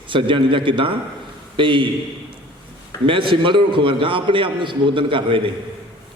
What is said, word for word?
ਸੱਜਣ ਜਾਂ ਕਿੱਦਾਂ ਵੀ ਮੈਂ ਸਿਮਰ ਨੂੰ ਖਬਰ ਗਾ ਆਪਣੇ ਆਪ ਨੂੰ ਸੰਬੋਧਨ ਕਰ ਰਹੇ ਨੇ